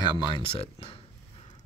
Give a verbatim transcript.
have mindset.